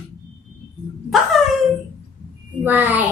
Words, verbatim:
Bye. Bye.